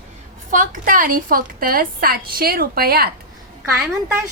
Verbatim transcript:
फक्त आणि फक्त सातशे रुपयात. काय म्हणताय